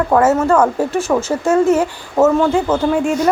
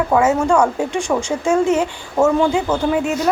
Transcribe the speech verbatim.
কড়াইয়ের মধ্যে অল্প একটু সর্ষের তেল দিয়ে ওর মধ্যে প্রথমে দিয়ে দিলাম